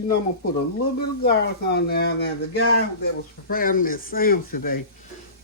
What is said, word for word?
You know, I'm going to put a little bit of garlic on there. Now, the guy that was preparing me a sandwich today,